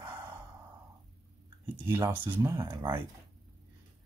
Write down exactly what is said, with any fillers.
he lost his mind. Like,